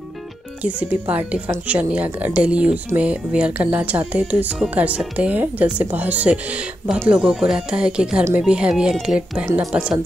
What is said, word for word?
किसी भी party function या डेली यूज़ में वेयर करना चाहते हैं तो इसको कर सकते हैं। जैसे बहुत से बहुत लोगों को रहता है कि घर में भी हैवी एंकलेट पहनना पसंद